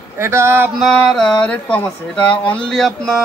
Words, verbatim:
এটা আপনার রেট কম আছে, এটা অনলি আপনার